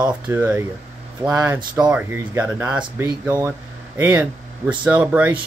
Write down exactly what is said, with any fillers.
off to a flying start here. He's got a nice beat going, and we're celebration.